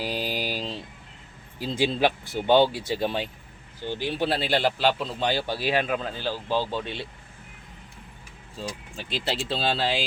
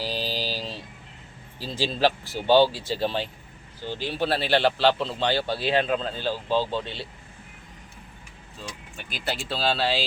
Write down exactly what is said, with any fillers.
Ing engine block, so bawog gid siya gamay. So diin po na nila laplapon og mayo, pagihan ra man nila og bawog-bawog dili. So nakita gito nga na ay